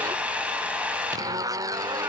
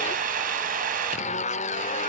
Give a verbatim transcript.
(no speech)